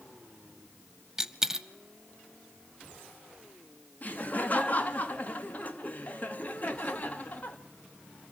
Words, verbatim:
(no speech)